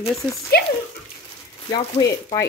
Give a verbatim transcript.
This is... Y'all quit fighting.